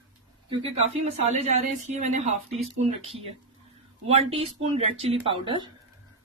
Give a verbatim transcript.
क्योंकि काफी मसाले जा रहे हैं इसलिए मैंने हाफ टी स्पून रखी है। One tea spoon red chilli powder,